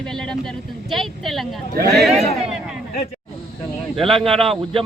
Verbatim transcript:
వెళ్ళడం జరుగుతుంది. జై తెలంగాణ. తెలంగాణ ఉద్యమ